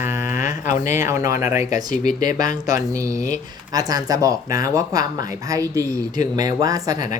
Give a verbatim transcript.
เอาแน่เอานอนอะไรกับชีวิตได้บ้างตอนนี้อาจารย์จะบอกนะว่าความหมายไพ่ดีถึงแม้ว่าสถาน